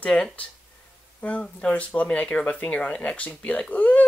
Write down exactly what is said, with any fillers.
dent. Well, noticeable. I mean, I could rub my finger on it and actually be like, ooh.